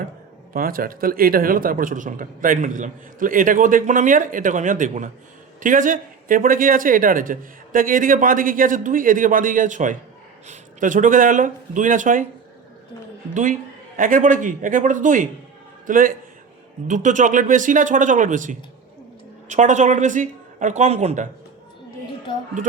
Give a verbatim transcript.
পাঁচ আট, তাহলে এইটা হয়ে গেল, তারপরে ছোটো সংখ্যা রাইট মেরে দিলাম। তাহলে এটাকেও দেখবো না আমি আর, এটাকেও আমি আর দেখবো না, ঠিক আছে। এরপরে কী আছে, এটা আর আছে, দেখ এদিকে বাঁ দিকে কী আছে দুই, এদিকে বাঁ দিকে আছে ছয়, তাহলে ছোটোকে দেখালো দুই না ছয়, দুই, একের পরে কি, একের পরে তো দুই, তাহলে দুটো চকলেট বেশি না ছটা চকলেট বেশি, ছটা চকলেট বেশি, আর কম কোনটা, দুটো।